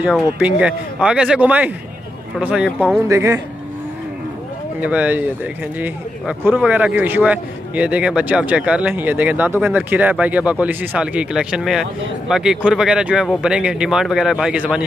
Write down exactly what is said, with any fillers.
जो वो पिंक है। आगे से घुमाएं थोड़ा सा, ये पाँव देखें, ये देखें जी खुर वगैरह की इशू है। ये देखें बच्चे आप चेक कर लें, ये देखें दांतों के अंदर खीरा है। भाई के बकौल इसी साल की कलेक्शन में है। बाकी खुर वगैरह जो है वो बनेंगे, डिमांड वगैरह भाई की ज़बानी